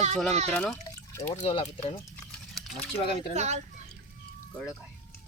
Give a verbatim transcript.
झोला मित्रांनो, एवढं झोला मित्रांनो, मच्छी बघा मित्रांनो, कडक आहे.